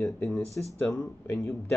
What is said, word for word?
in a system, when you